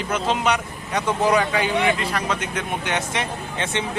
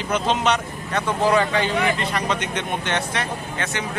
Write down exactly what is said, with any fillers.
প্রথমবার এত বড় একটা ইউনিটি সাংবাদিকদের মধ্যে আসছে। এসএমডি